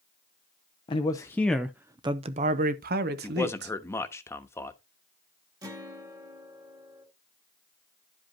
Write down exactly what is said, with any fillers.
And it was here that the Barbary pirates lived. He wasn't hurt much, Tom thought.